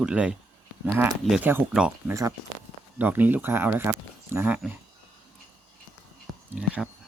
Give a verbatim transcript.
สุดเลยนะฮะเหลือแค่หกดอกนะครับดอกนี้ลูกค้าเอาแล้วครับนะฮะนี่นะครับ